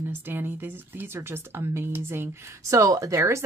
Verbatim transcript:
Goodness, Danny, these, these are just amazing. So there is